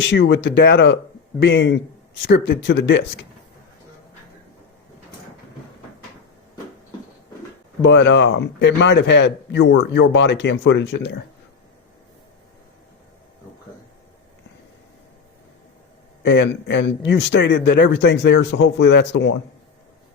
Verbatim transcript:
issue with the data being scripted to the disk. But um, it might have had your your body cam footage in there. Okay. And and you've stated that everything's there, so hopefully that's the one.